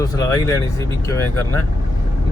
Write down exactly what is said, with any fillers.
ਸਲਾਹ ਹੀ ਲੈਣੀ ਸੀ ਵੀ ਕਿਵੇਂ ਕਰਨਾ।